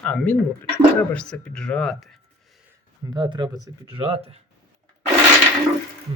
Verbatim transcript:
А, минуточку, треба ж це піджати. Да, треба це піджати.